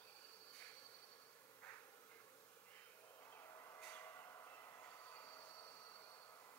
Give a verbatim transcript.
(no speech)